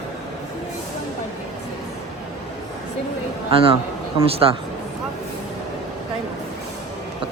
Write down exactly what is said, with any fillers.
Ano? Kamusta?